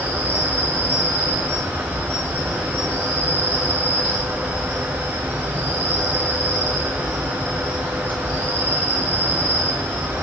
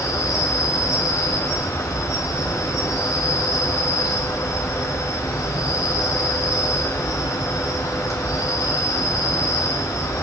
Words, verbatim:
(no speech)